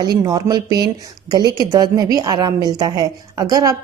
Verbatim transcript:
खाली normal pen, गले के दर्द में भी आराम मिलता है। अगर आप